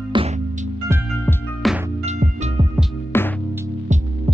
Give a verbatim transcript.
(no speech)